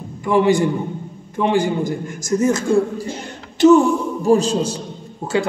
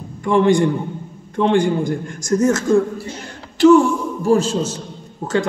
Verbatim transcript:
pas aux musulmans, pas aux musulmans. C'est-à-dire que toute bonne chose, au